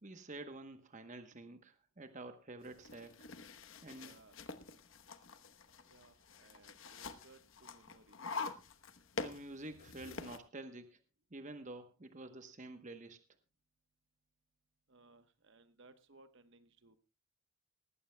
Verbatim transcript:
We shared one final drink at our favorite shack, and Yeah, yeah, and lingered to memories. the music felt nostalgic, even though it was the same playlist. Uh, and that's what endings do.